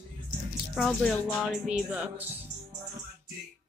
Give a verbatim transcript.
It's probably a lot of V-Bucks.